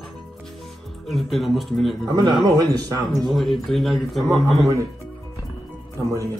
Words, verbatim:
It's been almost a minute. I'm gonna, I'm gonna win this challenge. We've only ate three nuggets. I'm, I'm gonna win it. I'm winning it.